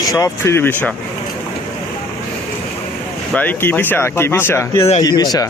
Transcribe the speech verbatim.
সব free visa ভাই। কি ভিসা কি ভিসা কি ভিসা